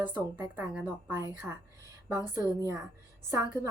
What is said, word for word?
ส่งแตกต่างกันออกไปค่ะบางสื่อเนี่ยสร้างขึ้นมา